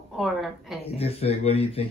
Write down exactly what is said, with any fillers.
or anything. Just said, what do you think?